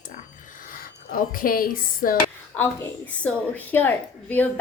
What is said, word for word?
Okay, so okay, so here we are back.